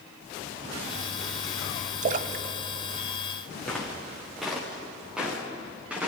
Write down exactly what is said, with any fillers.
(no speech)